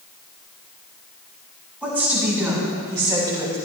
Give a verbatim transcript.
"What's to be done?" he said to it.